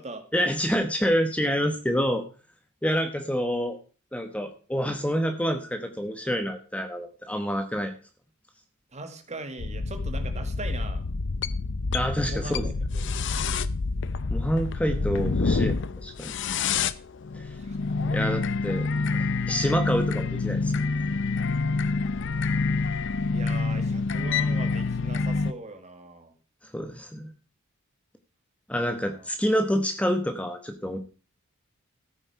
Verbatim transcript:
いや、違う違う違いますけど、いや、なんかそう、なんか、うわ、そのひゃくまん使い方面白いなみたいなのってあんまなくないですか？確かに、いや、ちょっとなんか出したいな。ああ、確かにそうですね。模範解答欲しいな、確かに。いや、だって、島買うとかもできないです。いやー、ひゃくまんはできなさそうよな。そうです。あ、なんか月の土地買うとかはちょっと